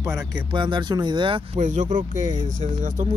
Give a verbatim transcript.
para que puedan darse una idea. Pues yo creo que se desgastó muy